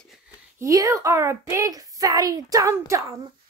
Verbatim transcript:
You are a big, fatty dum-dum.